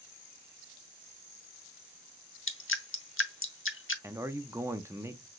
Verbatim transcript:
And are you going to make